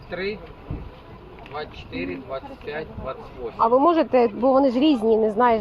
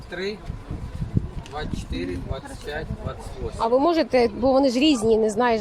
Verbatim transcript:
три, двадцять чотири, двадцять п'ять, двадцять вісім. А ви можете, бо вони ж різні, не знаєш.